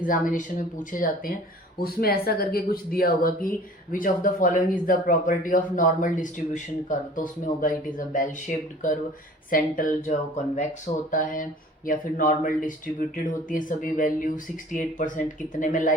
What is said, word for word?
examination में पूछे जाते हैं, उसमें ऐसा करके कुछ दिया होगा कि which of the following is the property of normal distribution curve, तो उसमें होगा it is a bell shaped curve, central जो कॉन्वेक्स होता है, या फिर नॉर्मल डिस्ट्रीब्यूटेड होती है सभी वैल्यू, अड़सठ परसेंट कितने में लाई